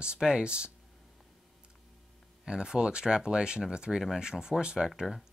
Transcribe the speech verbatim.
space and the full extrapolation of a three-dimensional force vector,